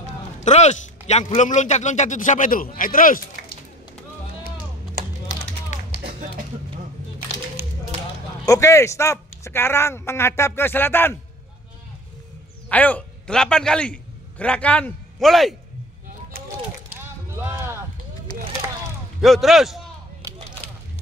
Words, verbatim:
Terus, yang belum loncat-loncat itu siapa itu? Ayo terus. Oke, stop. Sekarang menghadap ke selatan. Ayo, delapan kali. Gerakan, mulai. Yuk, terus.